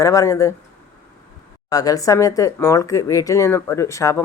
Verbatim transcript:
അങ്ങനെ പറഞ്ഞത്? പകൽ സമയത്ത് മോൾക്ക് വീട്ടിൽ നിന്നും ഒരു ശാപം